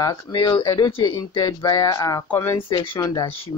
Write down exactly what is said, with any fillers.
May Edochie hinted via our comment section that she